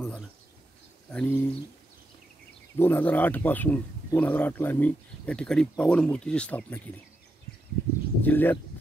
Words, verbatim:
झालं आणि दोन हजार आठपासून दोन हजार आठला आम्ही या ठिकाणी पावन मूर्तीची स्थापना केली. जिल्ह्यात